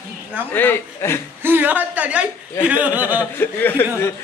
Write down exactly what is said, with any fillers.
Ei. Ya tadi ay.